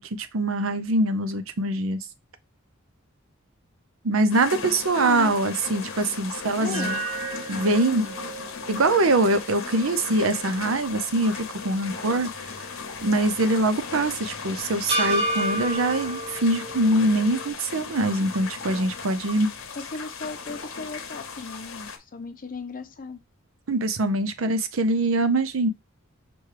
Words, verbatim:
que, tipo, uma raivinha nos últimos dias. Mas nada pessoal, assim, tipo assim, se elas vêm, igual eu, eu, eu crio esse, essa raiva, assim, eu fico com rancor, mas ele logo passa, tipo, se eu saio com ele, eu já finjo que não, nem aconteceu mais, então, tipo, a gente pode... É que ele só é doido pelo WhatsApp, né? Pessoalmente ele é engraçado. Pessoalmente parece que ele ama a gente.